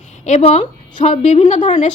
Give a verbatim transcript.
এবং বিভিন্ন ধরনের